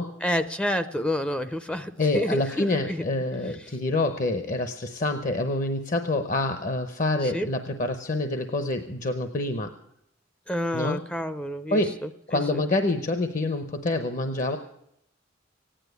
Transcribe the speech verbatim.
Eh certo, no, no, E infatti. alla fine, Qui ehm, ti dirò che era stressante, avevo iniziato a, uhm, fare Sì. la preparazione delle cose il giorno prima, Ah, no, cavolo, ho visto. poi Sì, quando sì. magari i giorni che io non potevo mangiavo